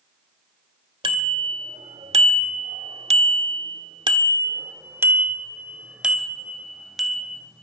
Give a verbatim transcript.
(no speech)